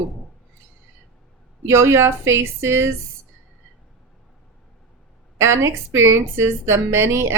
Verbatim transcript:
Yoya faces and experiences the many